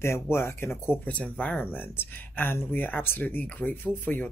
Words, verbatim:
their work in a corporate environment. And we are absolutely grateful for your